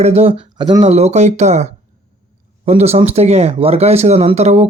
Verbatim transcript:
ಪಡೆದು ಅದನ್ನು ಲೋಕಾಯುಕ್ತ ಒಂದು ಸಂಸ್ಥೆಗೆ ವರ್ಗಾಯಿಸಿದ ನಂತರವೂ